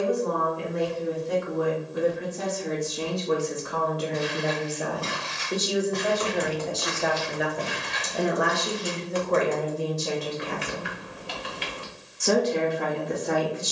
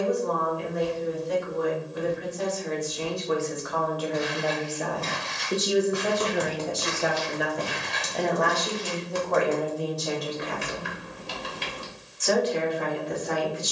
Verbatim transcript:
The way was long and lay through a thick wood, where the princess heard strange voices calling to her from every side. But she was in such a hurry that she stopped for nothing, and at last she came to the courtyard of the enchanter's castle. So terrified at the sight that she